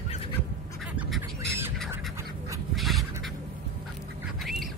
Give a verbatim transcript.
(no speech)